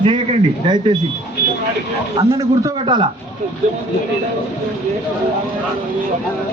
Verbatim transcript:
చేయకండి దయచేసి, అందరిని కూర్చోబెట్టాలా.